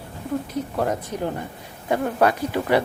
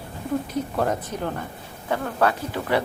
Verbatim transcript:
পুরো ঠিক করা ছিল না। তারপর বাকি টুকরা